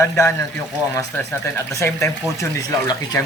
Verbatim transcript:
Tandaan ng kinukuha ang mga stress natin. At the same time, fortune is law. Lucky charm.